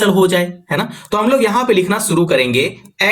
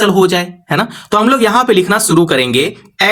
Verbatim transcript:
हो जाए, है ना। तो हम लोग यहाँ पे लिखना शुरू करेंगे